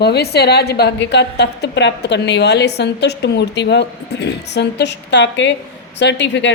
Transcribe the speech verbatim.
भविष्य राज्य भाग्य का तख्त प्राप्त करने वाले संतुष्ट मूर्ति भाव संतुष्टता के सर्टिफिकेट